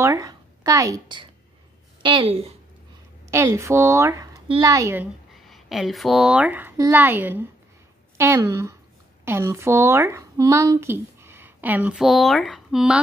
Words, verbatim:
for kite. L. L for lion. L for lion. M. M for monkey. M for monkey.